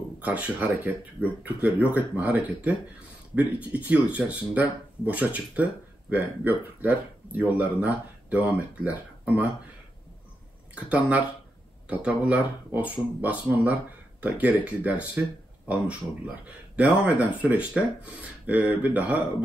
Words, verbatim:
karşı hareket, Göktürkleri yok etme hareketi bir iki, iki yıl içerisinde boşa çıktı ve Göktürkler yollarına devam ettiler. Ama Kıtanlar, Tatavular olsun, Basmanlılar da gerekli dersi almış oldular. Devam eden süreçte bir daha